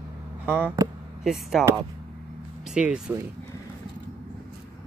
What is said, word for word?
Huh? Just stop. Seriously.